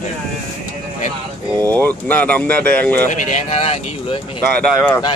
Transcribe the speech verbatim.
โอ้หน้าดำหน้าแดงเลยไม่แดงถ้าหน้าอย่างนี้อยู่เลยได้ได้ป่ะ